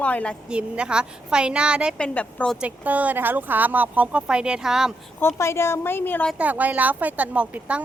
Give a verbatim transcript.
ปอยลักยิ้มนะคะไฟหน้าได้เป็นแบบโปรเจคเตอร์นะคะลูกค้ามาพร้อมกับไฟเดย์ไทม์โคมไฟเดิมไม่มีรอยแตกไวร้าวไฟตัดหมอกติดตั้ง